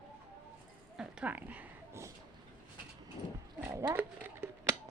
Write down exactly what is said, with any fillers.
Fine. Like that.